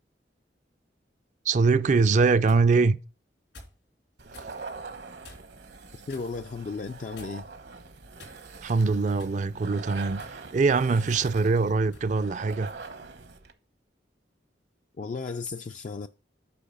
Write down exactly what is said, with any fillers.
صديقي ازيك عامل ايه؟ بخير والله الحمد لله، انت عامل ايه؟ الحمد لله والله كله تمام. ايه يا عم مفيش سفرية قريب كده ولا حاجة؟ والله عايز اسافر فعلا.